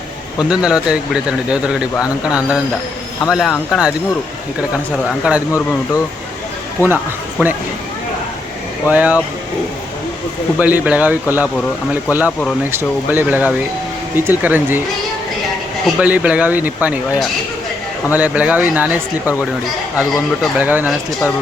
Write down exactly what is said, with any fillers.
ಒಂದು ನಲವತ್ತೈದಕ್ಕೆ ಬಿಡುತ್ತೆ ನೋಡಿ ದೇವದುರ್ಗ ಡಿಪೋ ಅಂಕಣ ಹನ್ನೊಂದರಿಂದ. ಆಮೇಲೆ ಅಂಕಣ ಹದಿಮೂರು ಈ ಕಡೆ ಕಾಣಿಸೋದು ಅಂಕಣ ಹದಿಮೂರು ಬಂದ್ಬಿಟ್ಟು ಪೂನಾ ಪುಣೆ ವಯಾ ಹುಬ್ಬಳ್ಳಿ ಬೆಳಗಾವಿ ಕೊಲ್ಲಾಪುರ. ಆಮೇಲೆ ಕೊಲ್ಲಾಪುರ ನೆಕ್ಸ್ಟು ಹುಬ್ಬಳ್ಳಿ ಬೆಳಗಾವಿ ಇಚಲಕರಂಜಿ ಹುಬ್ಬಳ್ಳಿ ಬೆಳಗಾವಿ ನಿಪ್ಪಾಣಿ ವಯಾ. ಆಮೇಲೆ ಬೆಳಗಾವಿ ನಾನೇ ಸ್ಲೀಪರ್ ಗೋಡಿ ನೋಡಿ ಅದು ಬಂದುಬಿಟ್ಟು ಬೆಳಗಾವಿ ನಾನೇ ಸ್ಲೀಪರ್